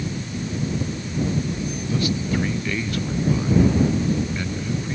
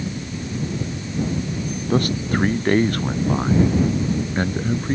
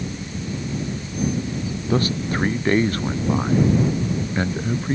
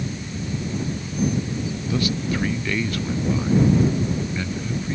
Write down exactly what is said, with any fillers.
Thus three days went by, and every